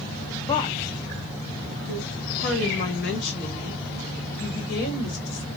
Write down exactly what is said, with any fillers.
But, pardon my mentioning it, he begins to